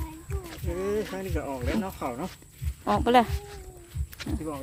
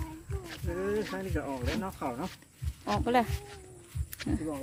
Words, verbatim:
เออใช่นี่ก็ออกแล้วเนาะเข่าเนาะออกไปเลย